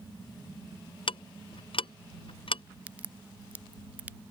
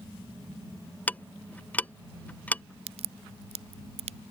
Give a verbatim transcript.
(no speech)